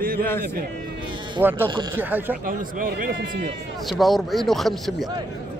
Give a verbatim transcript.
يس. وعطاوكم شي حاجه؟ عطاونا سبعة وأربعين و خمسمية. سبعة وأربعين و خمسمية.